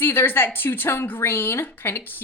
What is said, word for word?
See, there's that two-tone green. Kind of cute.